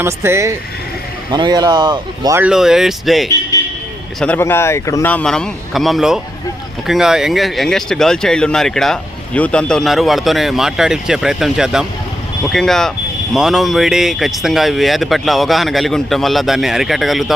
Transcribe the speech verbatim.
నమస్తే. మనం ఇలా వరల్డ్ ఎయిడ్స్ డే ఈ సందర్భంగా ఇక్కడ ఉన్నాం. మనం ఖమ్మంలో ముఖ్యంగా యంగె యంగెస్ట్ గర్ల్ చైల్డ్ ఉన్నారు, ఇక్కడ యూత్ అంతా ఉన్నారు. వాళ్ళతోనే మాట్లాడించే ప్రయత్నం చేద్దాం. ముఖ్యంగా మౌనం వీడి ఖచ్చితంగా వ్యాధి పట్ల అవగాహన కలిగి ఉండటం వల్ల దాన్ని అరికట్టగలుగుతాం.